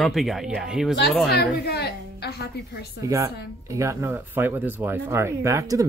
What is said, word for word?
Grumpy guy, yeah, he was Last a little angry. Last time we got a happy person. He got, this time. he got in a fight with his wife. Another All right, back to the